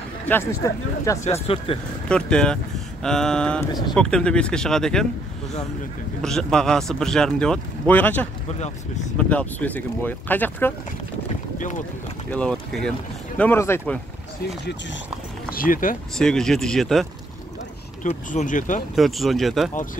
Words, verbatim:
Жасы неште? Жасы төртте. Төртте. Көктемде беске шығады екен. Бағасы бір жарым деп от. Бойы қанша? бір де алпыс бес. бір де алпыс бес екен бойы. Қай жақтікі? Беловодка. Беловодка екен. Нөміріңізді айтып қойың. сегіз жеті жүз жеті. сегіз жеті жүз жеті. төрт жүз он жеті. төрт жүз он жеті.